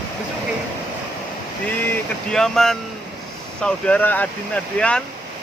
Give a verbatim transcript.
Besuki di kediaman saudara Adin Adian